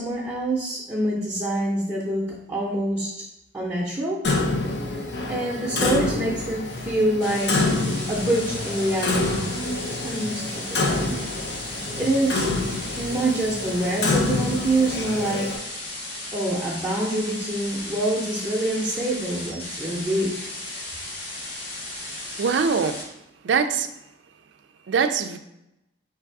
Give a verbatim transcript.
somewhere else and with designs that look almost unnatural. And the storage makes it feel like a bridge in reality. It is not just a rare something on the view, it's more like, oh, a boundary between worlds is really unstable, like really weak. Wow, that's that's